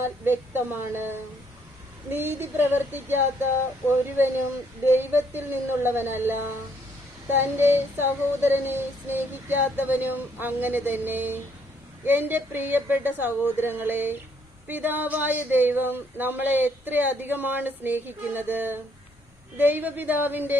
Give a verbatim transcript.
വ്യക്തമാണ്. നീതി പ്രവർത്തിക്കാത്ത ഒരുവനും ദൈവത്തിൽ നിന്നുള്ളവനല്ല. തന്റെ സഹോദരനെ സ്നേഹിക്കാത്തവനും അങ്ങനെ തന്നെ. എന്റെ പ്രിയപ്പെട്ട സഹോദരങ്ങളെ, പിതാവായ ദൈവം നമ്മളെ എത്ര അധികമാണ് സ്നേഹിക്കുന്നത്. ദൈവപിതാവിന്റെ